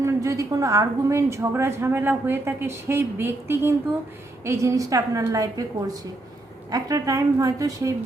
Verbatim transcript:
যদি কোনো আর্গুমেন্ট ঝগড়া ঝামেলা হয়ে থাকে সেই ব্যক্তি কিন্তু এই জিনিসটা আপনার লাইফে করছে। একটা টাইম হয়তো সেই